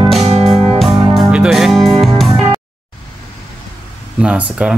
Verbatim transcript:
Gitu ya. Nah, sekarang